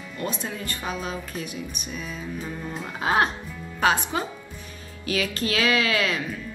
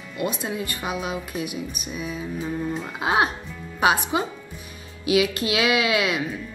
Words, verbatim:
Oster a gente fala o que, gente? É... Ah! Páscoa. E aqui é